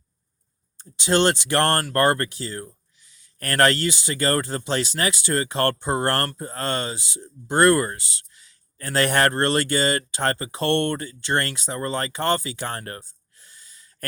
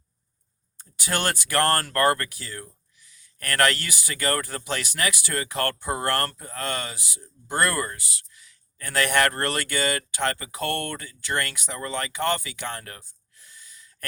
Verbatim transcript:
Till It's Gone Barbecue. And I used to go to the place next to it called Pahrump uh, Brewers. And they had really good type of cold drinks that were like coffee, kind of.